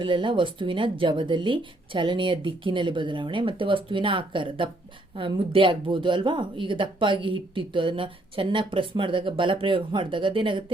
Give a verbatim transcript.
ಮೊದಲೆಲ್ಲ ವಸ್ತುವಿನ ಜವದಲ್ಲಿ ಚಲನೆಯ ದಿಕ್ಕಿನಲ್ಲಿ ಬದಲಾವಣೆ ಮತ್ತು ವಸ್ತುವಿನ ಆಕಾರ ದಪ್ಪ ಮುದ್ದೆ ಆಗ್ಬೋದು ಅಲ್ವಾ. ಈಗ ದಪ್ಪಾಗಿ ಹಿಟ್ಟಿತ್ತು, ಅದನ್ನ ಚೆನ್ನಾಗಿ ಪ್ರೆಸ್ ಮಾಡಿದಾಗ ಬಲ ಪ್ರಯೋಗ ಮಾಡಿದಾಗ ಅದೇನಾಗುತ್ತೆ